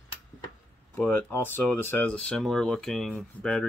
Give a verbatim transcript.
But also this has a similar looking battery